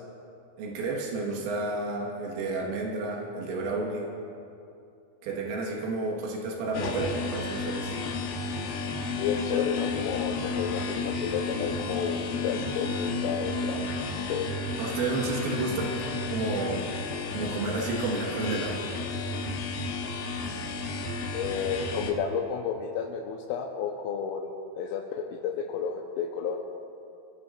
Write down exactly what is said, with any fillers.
En crepes me gusta el de almendra, el de brownie, que tengan así como cositas para mover. Entonces, Y es chévere, ¿no? Como cuando una persona que toca también como un pedacito de fruta o plan, chévere. ¿a ustedes no sé qué les gusta? Como, como comer así como con el helado. Eh, combinarlo con gomitas me gusta o con esas pepitas de color, de color.